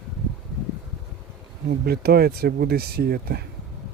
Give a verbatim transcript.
Облітається і буде сіяти.